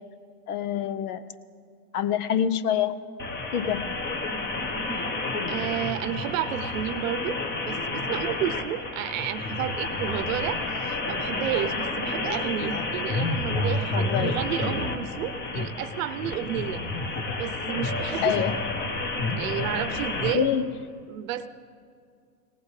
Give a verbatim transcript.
آآ عبد الحليم شوية كده. آآ أنا باحب عبد الحليم برضه، بس باسمع أم كلثوم أ أنا هافاجئِك بالموضوع ده، ما باحبهاش بس باحب أغانيها، يعني أنا لمّا بالاقي حد بتهزري! بيغني لأم كلثوم يعني أسمع منه الأغنية، بس مش باحب أيوه. صوتها، يعني ما أعرفش إزاي، إيه؟ بس